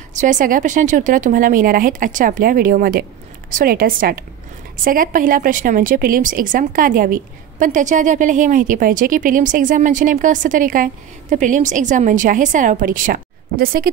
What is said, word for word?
So या सगळ्या प्रश्नांची उत्तरं तुम्हाला मिळणार आहेत आजच्या आपल्या व्हिडिओमध्ये. So let us start. सगळ्यात पहिला प्रश्न म्हणजे प्रिलिम्स एक्झाम का द्यावी. पण त्याच्या आधी आपल्याला हे माहिती पाहिजे की प्रिलिम्स एक्झाम म्हणजे नेमकं असतं तरी काय. तर प्रिलिम्स एक्झाम म्हणजे आहे सराव परीक्षा. जसं की